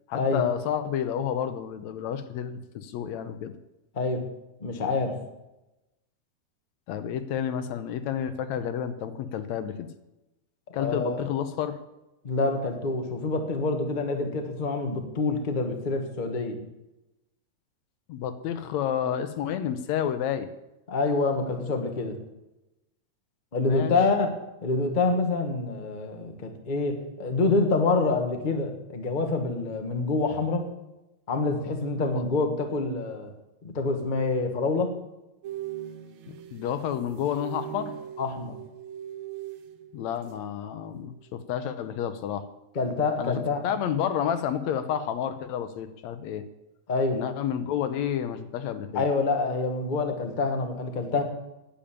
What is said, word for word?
حتى ايوه صعب يلاقوها برضه، ما بيلاقوهاش كتير في السوق يعني وكده. ايوه مش عارف. طيب ايه تاني مثلا، ايه تاني فاكهة غريبة انت ممكن كلتها قبل كده؟ كلت البطيخ آه الاصفر؟ لا ما اكلتوش. وفي بطيخ برضه كده نادر كده، تحس انه عامل بالطول كده، بيتزرع في السعوديه. بطيخ آه، اسمه ايه، نمساوي باين. ايوه ما اكلتوش قبل كده. اللي ماشي. دقتها اللي دقتها مثلا آه، كانت ايه، دوت انت مره قبل كده الجوافه بال- من جوه حمراء، عامله تحس ان انت من جوه بتاكل آه، بتاكل اسمها ايه، فراوله. الجوافة من جوه لونها احمر؟ احمر. لا ما شفتهاش قبل كده بصراحة. كلتها انا شفتها كلتها من بره مثلا، ممكن يبقى فيها حمار كده بسيط مش عارف ايه. ايوه انما من جوه دي ما شفتهاش قبل كده. ايوه لا هي من جوه، انا كلتها، انا انا كلتها.